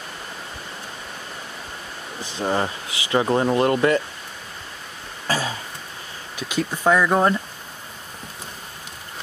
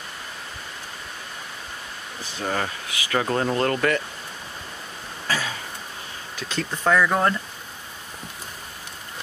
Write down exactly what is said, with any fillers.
is uh, struggling a little bit to keep the fire going.